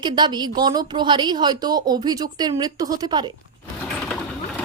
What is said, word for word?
দাবি গণপ্রহারেই হয়তো অভিযুক্তের মৃত্যু হতে পারে।